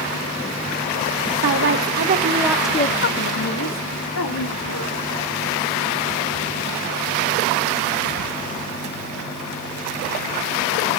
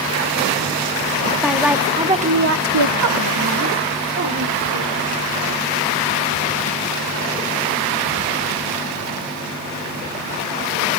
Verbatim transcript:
Bei White Academy cute up